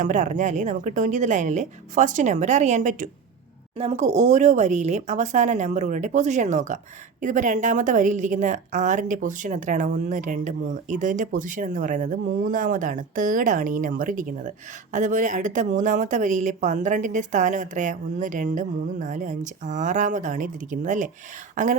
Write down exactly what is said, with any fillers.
Number അറിഞ്ഞാലേ നമുക്ക് twentieth ലൈനിൽ first number അറിയാൻ പറ്റൂ. നമുക്ക് ഓരോ വരിയിലെയും അവസാന നമ്പറുകളുടെ പൊസിഷൻ നോക്കാം. ഇതിപ്പോൾ രണ്ടാമത്തെ വരിയിലിരിക്കുന്ന ആറിൻ്റെ പൊസിഷൻ എത്രയാണ്? ഒന്ന്, രണ്ട്, മൂന്ന്. ഇതിൻ്റെ പൊസിഷൻ എന്ന് പറയുന്നത് മൂന്നാമതാണ്, തേർഡാണ് ഈ നമ്പർ ഇരിക്കുന്നത്. അതുപോലെ അടുത്ത മൂന്നാമത്തെ വരിയിലെ പന്ത്രണ്ടിൻ്റെ സ്ഥാനം എത്രയാണ്? ഒന്ന്, രണ്ട്, മൂന്ന്, നാല്, അഞ്ച്, ആറാമതാണ് ഇതിരിക്കുന്നത് അല്ലേ. അങ്ങനെ